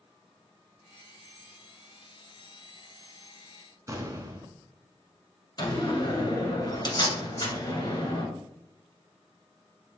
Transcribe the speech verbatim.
(no speech)